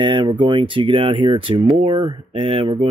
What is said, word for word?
And we're going to get down here to more, and we're going